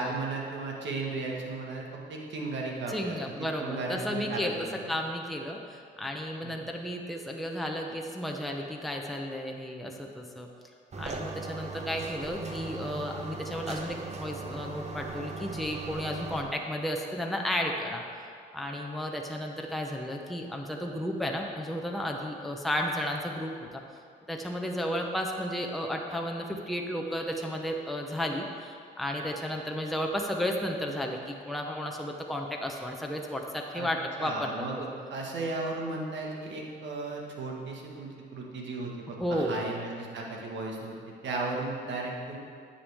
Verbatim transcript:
काय म्हणा किंवा चेन रिएक्शन म्हणा फक्त एक चिंगारी काढतात. चिंगम ती बरोबर. चिंगारी तसं मी केलं, घरात तसं काम मी केलं आणि मग नंतर मी ते सगळं झालं, की असंच मजा आली, की काय चाललंय हे असं-तसं आणि मग त्याच्यानंतर काय केलं, की अ, मी त्याच्यावर अजून एक व्हॉईस अ, नोट पाठवली, की जे कोणी अजून कॉन्टॅक्टमध्ये असतील त्यांना ॲड करा आणि मग त्याच्यानंतर काय झालं, की आमचा तो ग्रुप आहे ना, म्हणजे होता ना आधी अ, साठ जणांचा ग्रुप होता. त्याच्यामध्ये जवळपास म्हणजे अ, अठ्ठावन्न अठ्ठावन्न लोकं त्याच्यामध्ये अ, झाली आणि त्याच्यानंतर म्हणजे जवळपास सगळेच नंतर झाले, की कोणा कोणासोबत तर कॉन्टॅक्ट असतो आणि सगळेच WhatsApp हे वाट अच्छा. वापरतात. मग असं यावरून म्हणता येईल की एक अ, छोटीशी तुमची कृती जी होती फक्त हो. हाय मेसेज टाकायची व्हॉईस नोटची त्यावरून डायरेक्ट